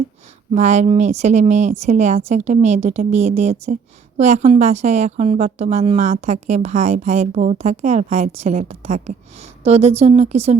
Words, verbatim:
ভাইয়ের মেয়ে ছেলে মেয়ে ছেলে আছে, একটা মেয়ে, দুটো বিয়ে দিয়েছে। তো এখন বাসায় এখন বর্তমান মা থাকে, ভাই ভাইয়ের বউ থাকে আর ভাইয়ের ছেলেটা থাকে। তো ওদের জন্য কিছু